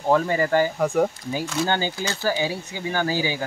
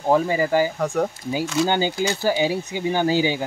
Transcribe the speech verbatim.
All में रहता है। हाँ सर। नहीं, बिना नेकलेस एयरिंग्स के बिना नहीं रहेगा